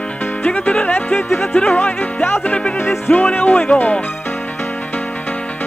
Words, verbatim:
Jiggle to the left and jiggle to the right and down to the middle, just do a little wiggle.